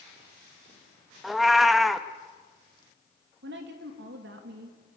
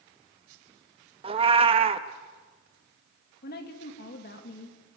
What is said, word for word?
When I get them all about me,